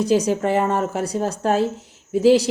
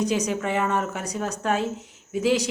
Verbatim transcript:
చేసే ప్రయాణాలు కలిసి వస్తాయి. విదేశీ